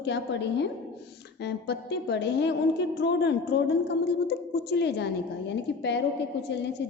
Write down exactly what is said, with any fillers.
क्या पड़े हैं, पत्ते पड़े हैं उनके ट्रोडन, ट्रोडन का मतलब होता है कुचले जाने का, यानी कि पैरों के कुचलने से